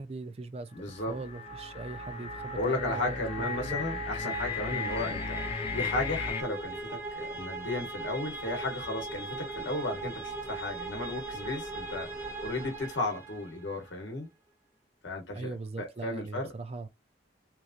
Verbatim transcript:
جديد، مفيش بقى صوت بالظبط. اطفال، مفيش اي حد يتخبط واقول لك على حاجه عليه. كمان، مثلا احسن حاجه كمان ان هو انت دي حاجه حتى لو كلفتك ماديا في الاول، فهي حاجه خلاص كلفتك في الاول وبعد كده انت مش هتدفع حاجه. انما الورك سبيس انت اوريدي بتدفع على طول ايجار، فاهمني؟ فانت ايوه شا- بالظبط. لا فاهم يعني الفرق؟ بصراحه